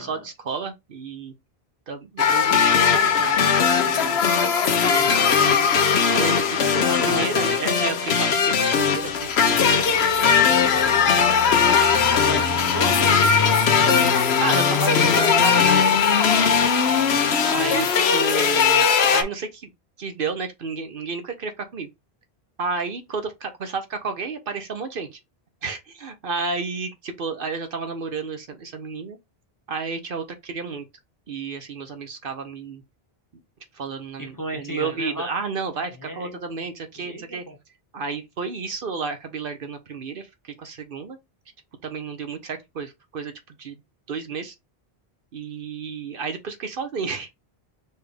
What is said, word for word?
só de escola e depois aí não sei o que, que deu, né? Tipo, ninguém, ninguém nunca queria ficar comigo. Aí quando eu ficar, começava a ficar com alguém, aparecia um monte de gente. Aí, tipo, aí eu já tava namorando essa, essa menina. Aí tinha outra que queria muito. E assim, meus amigos ficavam me tipo, falando na, no meu ouvido. Ah, não, vai ficar é. com a outra também, isso aqui, isso aqui. Aí foi isso, eu acabei largando a primeira, fiquei com a segunda. Que tipo, também não deu muito certo, foi coisa tipo de dois meses. E aí depois fiquei sozinho.